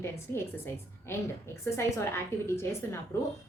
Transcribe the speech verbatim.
Intensity exercise. And exercise or activity చేస్తున్నప్పుడు